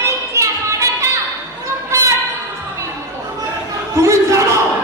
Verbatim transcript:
তুমি জানো